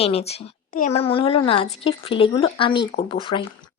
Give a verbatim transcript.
এনেছে, তাই আমার মনে হলো না আজকে ফিলেগুলো আমিই করবো ফ্রাই।